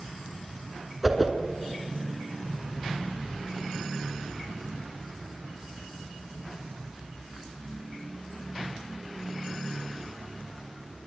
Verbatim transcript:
(no speech)